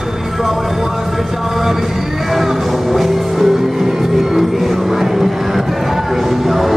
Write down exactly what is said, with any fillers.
(no speech)